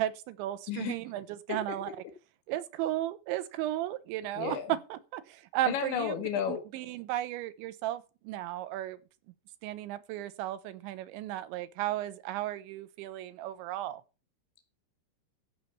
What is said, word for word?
catch the Gulf Stream and just kind of like, it's cool, it's cool, you know. Yeah. um, and I for know, you, you know, being by your yourself now, or standing up for yourself, and kind of in that, like, how is how are you feeling overall?